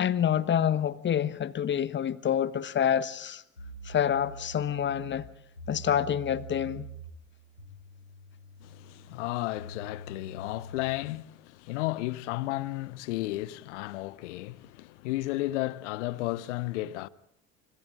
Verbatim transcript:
I'm not uh, okay uh, today. We thought fairs, fair up someone uh, starting at them. Ah, exactly. Offline, you know, if someone says I'm okay, usually that other person get up.